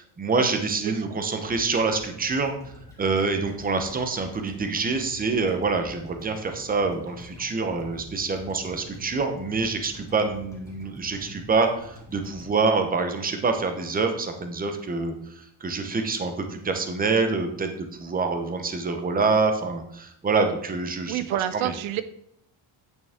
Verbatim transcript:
Moi, j'ai décidé de me concentrer sur la sculpture, heu et donc pour l'instant, c'est un peu l'idée que j'ai, c'est, heu, voilà, j'aimerais bien faire ça, heu, dans le futur, heu, spécialement sur la sculpture, mais j'exclus pas n j'exclus pas de pouvoir, par exemple, je sais pas, faire des œuvres, certaines œuvres que que je fais qui sont un peu plus personnelles, heu, peut-être de pouvoir, heu, vendre ces œuvres-là, enfin, voilà, donc heu, je je Oui, suis pour pas l'instant, fermé. tu l'es.